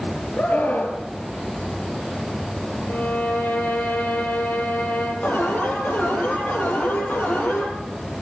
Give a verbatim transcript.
(no speech)